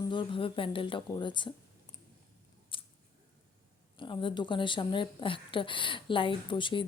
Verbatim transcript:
সুন্দরভাবে প্যান্ডেলটা করেছে। আমাদের দোকানের সামনে একটা লাইট বসিয়ে